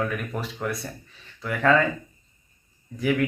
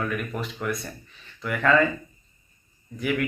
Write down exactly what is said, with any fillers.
Already post করেছে। তো এখানে যে